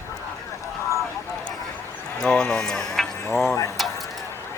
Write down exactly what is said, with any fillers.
No, no, no, no, no, no.